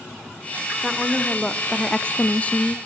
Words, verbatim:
That one made her look, but her exclamation